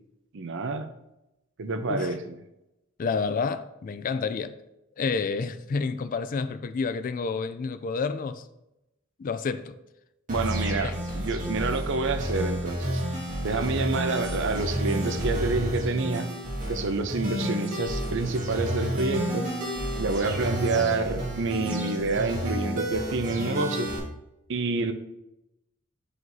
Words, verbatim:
Y nada, ¿qué te Uf, parece? la verdad, me encantaría. Eh, en comparación a la perspectiva que tengo vendiendo cuadernos, lo acepto. Bueno, mira, Eh, yo, mira lo que voy a hacer entonces. Déjame llamar a, a los clientes que ya te dije que tenía, que son los inversionistas principales del proyecto. Le voy a plantear mi, mi idea, incluyéndote a ti en el negocio. Y